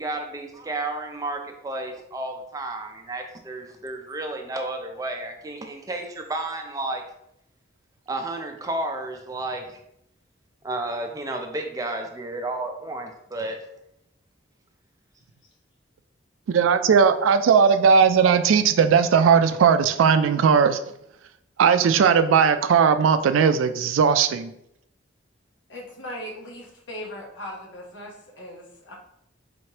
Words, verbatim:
got to be scouring marketplace all the time. I mean, that's there's there's really no other way. Like in, in case you're buying like a hundred cars, like uh, you know the big guys did all at once. But yeah, I tell I tell all the guys that I teach that that's the hardest part is finding cars. I used to try to buy a car a month, and it was exhausting. It's my least favorite part of the business is